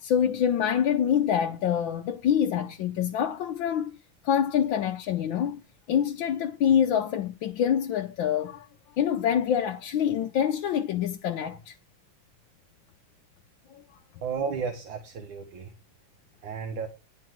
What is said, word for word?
So it reminded me that the, the peace actually does not come from constant connection, you know. Instead, the peace often begins with, uh, you know, when we are actually intentionally disconnect. Oh, yes, absolutely. And uh,